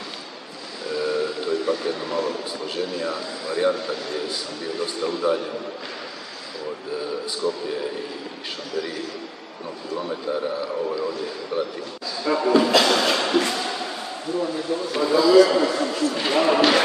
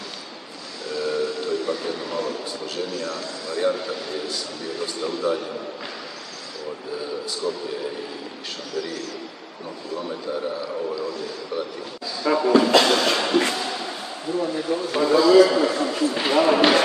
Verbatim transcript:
To je ipak jedna malo složenija varijanta gdje sam bio dosta udaljen od Skopje i Šamberi, puno kilometara, a ovo je ovdje relativno.